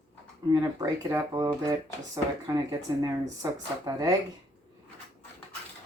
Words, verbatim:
I'm going to break it up a little bit just so it kind of gets in there and soaks up that egg.